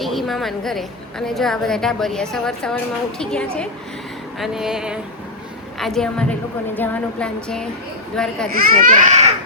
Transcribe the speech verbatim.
ઈ મામાને ઘરે. અને જો આ બધા ટાબરિયા સવાર સવારમાં ઉઠી ગયા છે અને આજે અમારે લોકોને જવાનો પ્લાન છે દ્વારકાધીશને ત્યાં.